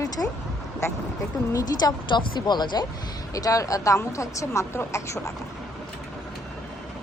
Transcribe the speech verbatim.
উঠে দেখেন, এটা একটু মিডি টপ টপসি বলা যায়। এটার দামও থাকছে মাত্র একশো টাকা।